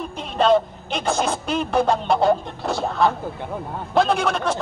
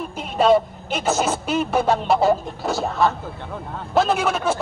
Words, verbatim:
hindi na eksistido ng maong iglesia. Kung naging